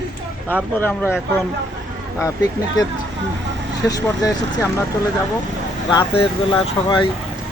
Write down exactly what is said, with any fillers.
তারপরে আমরা এখন পিকনিকের শেষ পর্যায়ে এসেছি। আমরা চলে যাব রাতের বেলা, সবাই